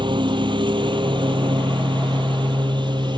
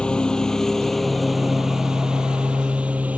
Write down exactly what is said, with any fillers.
(no speech)